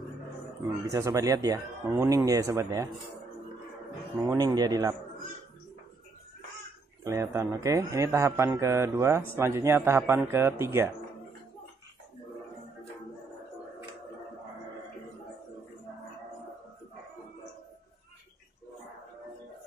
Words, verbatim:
Hmm, bisa sobat lihat ya, menguning dia sobat ya, menguning dia di lap, kelihatan. Oke, ini tahapan kedua, selanjutnya tahapan ketiga.